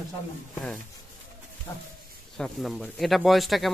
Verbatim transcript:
হ্যাঁ সাত নম্বর। এটা বয়সটা কেমন?